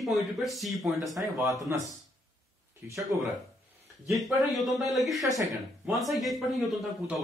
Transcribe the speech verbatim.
point पे सी points ताई वातनस ठीक है गोबरा ये पे योतन ताई लगे छह सेकंड वन सा ये पे योतन ताई कूता